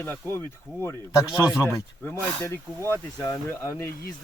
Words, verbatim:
На ковід хворі. Так ви що маєте, зробити? Ви маєте лікуватися, а не, а не їздити.